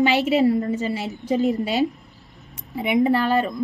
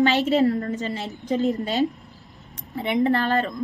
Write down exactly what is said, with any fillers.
Migraine ஒன்று சொன்னேன் சொல்லியிருந்தேன். ரெண்டு நாளாக ரொம்ப